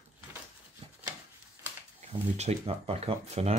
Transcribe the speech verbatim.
Can we take that back up for now?